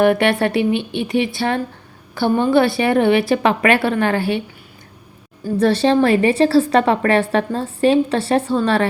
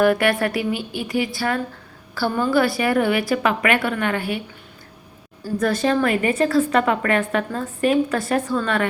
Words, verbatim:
त्यासाठी मी इथे छान खमंग अशा रव्याच्या पापड्या करणार आहे। जशा मैद्याच्या खस्ता पापड्या असतात ना, सेम तशाच होणार आहे।